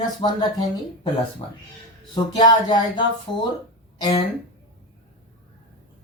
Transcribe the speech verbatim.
plus one रखेंगे plus one, सो क्या आ जाएगा फोर एन